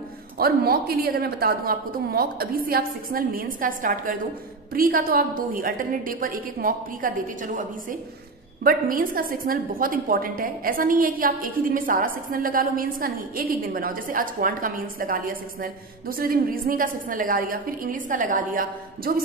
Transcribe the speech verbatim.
और मॉक के लिए अगर मैं बता दूं आपको, तो मॉक अभी से आप सेक्शनल मेंस का स्टार्ट कर दो। प्री का तो आप दो ही, अल्टरनेट डे पर एक एक मॉक प्री का देते चलो अभी से, बट मेंस का सेक्शनल बहुत इंपॉर्टेंट है। ऐसा नहीं है कि आप एक ही दिन में सारा सेक्शनल लगा लो मेंस का, नहीं, एक एक दिन बनाओ। जैसे आज क्वांट का मेंस लगा लिया सेक्शनल, दूसरे दिन रीजनिंग का सेक्शनल लगा लिया, फिर इंग्लिश का लगा लिया, जो भी